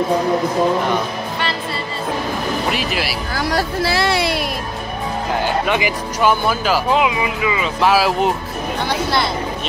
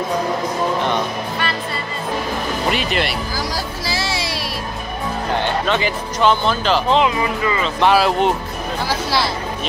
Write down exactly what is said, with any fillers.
Oh. Fan service. What are you doing? I'm a snake. Okay. Nugget, Charmander. Charmander. Marowak. I'm a snake.